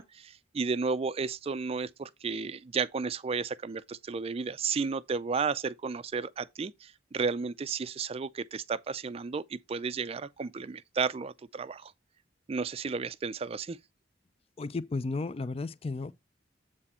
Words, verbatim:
Y de nuevo, esto no es porque ya con eso vayas a cambiar tu estilo de vida, sino te va a hacer conocer a ti realmente si eso es algo que te está apasionando y puedes llegar a complementarlo a tu trabajo. No sé si lo habías pensado así. Oye, pues no, la verdad es que no.